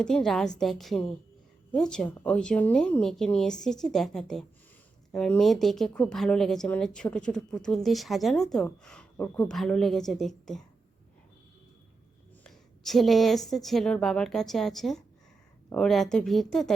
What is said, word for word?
দিন রাজ দেখেনি, বুঝেছো, ওই জন্যে মেয়েকে নিয়ে এসেছি দেখাতে। এবার মেয়ে দেখে খুব ভালো লেগেছে, মানে ছোট ছোট পুতুল দিয়ে সাজানো তো, ওর খুব ভালো লেগেছে দেখতে। ছেলে এসছে, ছেলের বাবার কাছে আছে, ওর এত ভিড় তো তাই